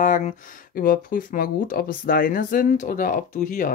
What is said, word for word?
sagen, überprüf mal gut, ob es deine sind oder ob du hier